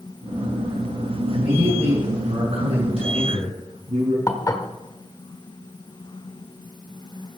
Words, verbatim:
Immediately we were coming to anchor, we were